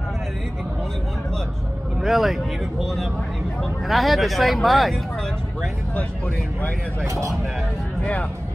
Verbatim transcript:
I haven't had anything, only one clutch. Really? Even pulling up, even pulling. And I had the same bike. Brand new clutch, brand new clutch put in right as I bought that. Yeah.